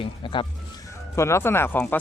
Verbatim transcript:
นะครับส่วนลักษณะของ